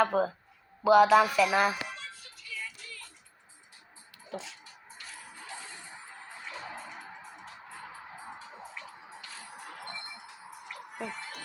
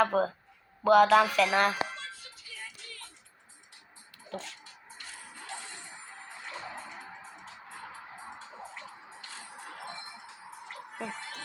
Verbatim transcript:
Bu. Bu adam fena. Dur. Hı.